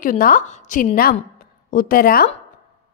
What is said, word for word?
ചിഹ്നം. ഉത്തരം